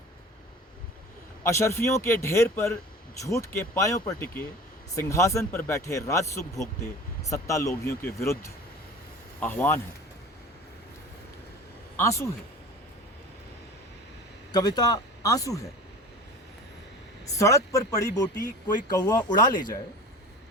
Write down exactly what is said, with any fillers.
अशरफियों के ढेर पर झूठ के पायों पर टिके सिंहासन पर बैठे राजसुख भोगते सत्ता लोभियों के विरुद्ध आह्वान है। आंसू है, कविता आंसू है। सड़क पर पड़ी बोटी कोई कौवा उड़ा ले जाए,